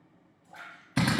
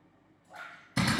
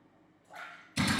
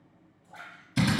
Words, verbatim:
(no speech)